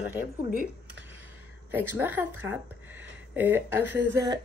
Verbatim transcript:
j'aurais voulu. Fait que je me rattrape. Euh, elle faisait